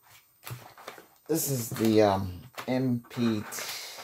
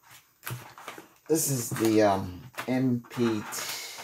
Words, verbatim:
This is the um, M P